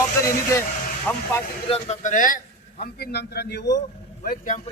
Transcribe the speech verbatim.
ಜವಾಬ್ದಾರಿ ಏನಿದೆ hump pass ಇದ್ರೆ ಅಂತಂದ್ರೆ ಹಂಪಿನ ನಂತರ ನೀವು ವೈಟ್ ಕ್ಯಾಂಪ್